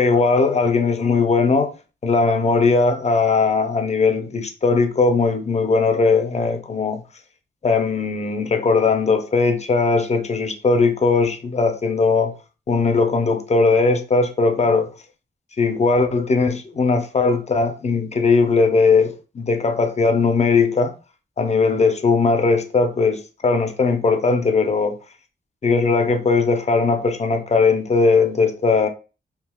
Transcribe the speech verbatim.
igual alguien es muy bueno en la memoria a, a nivel histórico, muy, muy bueno re, eh, como eh, recordando fechas, hechos históricos, haciendo un hilo conductor de estas, pero claro, si igual tienes una falta increíble de, de capacidad numérica a nivel de suma, resta, pues claro, no es tan importante, pero sí que es verdad que puedes dejar a una persona carente de, de esta